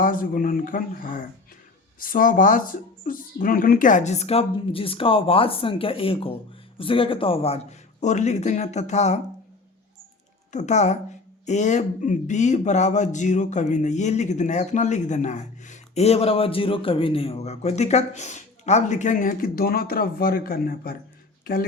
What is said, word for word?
भाज्य गुणनखंड है। स्वभाज्य गुणनखंड क्या है? जिसका जिसका अभाज्य संख्या एक हो उसे क्या कहते हैं? अभाज्य। और लिख देंगे तथा तथा ए बी बराबर जीरो कभी नहीं, ये लिख देना है, इतना लिख देना है, ए बराबर जीरो कभी नहीं होगा। कोई दिक्कत? आप लिखेंगे कि दोनों तरफ वर्ग करने पर क्या